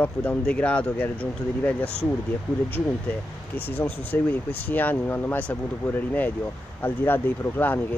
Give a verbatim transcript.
Purtroppo da un degrado che ha raggiunto dei livelli assurdi, a cui le giunte che si sono susseguite in questi anni non hanno mai saputo porre rimedio, al di là dei proclami che